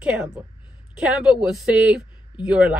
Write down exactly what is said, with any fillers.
Canva. Canva will save your life.